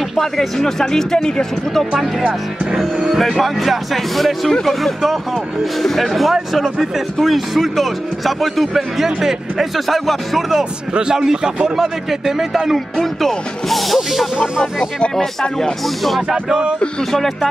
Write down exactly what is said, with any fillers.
tus padres y no saliste ni de su puto páncreas. Del páncreas, eh, tú eres un corrupto, el cual solo dices tú insultos, sapo tu pendiente, eso es algo absurdo. La única forma de que te metan un punto. La única forma de que me metan un punto, cabrón, tú solo estás